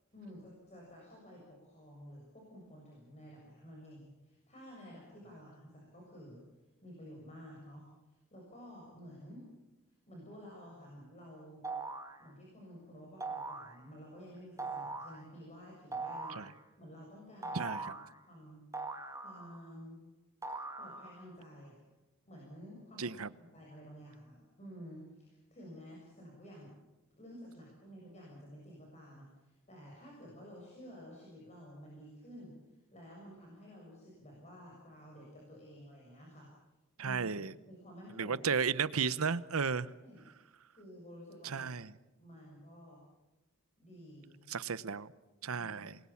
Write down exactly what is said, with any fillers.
อืมจะจะจะเข้าไปปกครองหรือควบคุมคนอื่นในระดับนั้นเองถ้าในระดับที่บาลานซ์ก็คือมีประโยชน์มากเนาะแล้วก็เหมือนเหมือนตัวเราค่ะเราเหมือนที่คุณคุณว่าบอกก่อนมันเราก็ยังไม่มีศาสนาใช่ไหมมีไหว้ผีได้เหมือนเราต้องการใช่ครับความความปลอดภัยทางใจเหมือนความจริงครับใจอะไรบางอย่างอืมถึงแม้ศาสนาทุกอย่างเรื่องศาสนาพวกนี้ทุกอย่างมันจะไม่จริงก็ตามแต่ถ้าเกิดว่าเราเชื่อแล้วชีวิตเรามันดีขึ้นแล้วมันทำให้เรารู้สึกแบบว่า grounded กับตัวเองอะไรอย่างเงี้ยค่ะใช่หรือว่าเจอ inner peace นะเออคือโบรู้สึกว่าใช่มันก็ดี success แล้วใช่